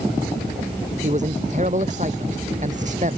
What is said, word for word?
He was in terrible excitement and suspense